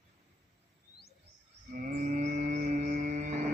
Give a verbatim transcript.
(no speech)